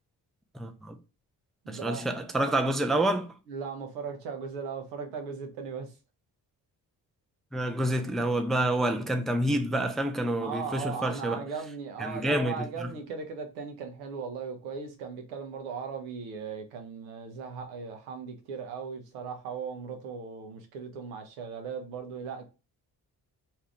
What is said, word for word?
آه. اشغال شقة اتفرجت على الجزء الاول. لا، ما اتفرجتش على الجزء الاول، اتفرجت على الجزء التاني بس. الجزء الاول بقى هو اللي كان تمهيد بقى، فاهم، كانوا اه بيفرشوا اه، انا الفرشه بقى. عجبني، اه كان عجب جامد عجبني الصراحة. كده كده. التاني كان حلو والله وكويس، كان بيتكلم برضو عربي. آه، كان زهق حمدي كتير قوي بصراحة، هو ومراته مشكلتهم مع الشغالات برضو. لا